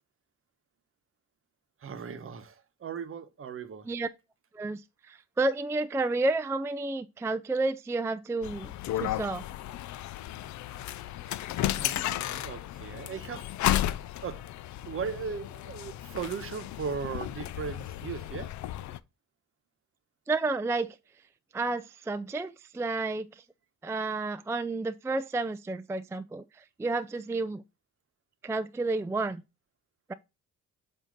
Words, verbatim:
Horrible, horrible, horrible. Yeah, of course. But in your career, how many calculates you have to to Doorknob. solve? Okay, I I have uh, what uh, solution for different use. Yeah. No, no, like as subjects, like uh, on the first semester, for example, you have to see calculate one, right?